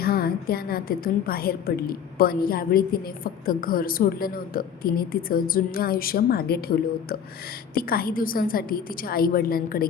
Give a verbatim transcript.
हा त्या नात्यातून बाहेर पडली, पण यावेळी तिने फक्त घर सोडलं नव्हतं, तिने तिचं जुनं आयुष्य मागे ठेवलं होतं. ती काही दिवसांसाठी तिच्या आईवडिलांकडे